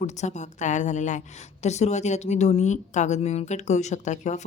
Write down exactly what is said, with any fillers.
पुढचा भाग तयार झालेला आहे. तर सुरुवातीला तुम्ही दोन्ही कागद मिळून कट करू शकता किंवा